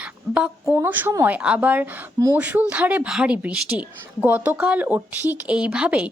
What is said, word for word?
বা কোনো সময় আবার মুষলধারে ভারী বৃষ্টি। গতকাল ও ঠিক এইভাবেই